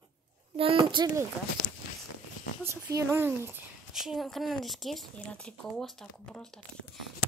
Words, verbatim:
Dan înțeleg asta. O să fie lumea. Și în canalul deschis, era tricoul ăsta cu Brawl Stars.